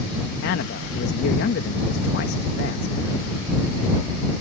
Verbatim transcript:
Annabelle, who was a year younger than me, was twice as advanced.